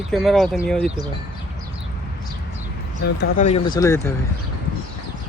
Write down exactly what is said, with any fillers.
Camera হয়তো নিয়েও যেতে পারে, তাড়াতাড়ি কিন্তু চলে যেতে হবে।